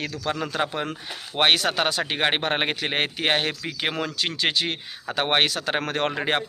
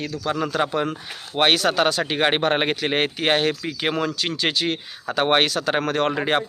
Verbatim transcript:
दुपारनंतर आपण वाई सातारासाठी गाडी भरायला घेतलेली आहे, ती आहे पी के मोन चिंचेची। आता वाई साताऱ्यामध्ये ऑलरेडी आपण